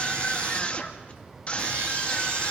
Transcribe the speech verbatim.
(no speech)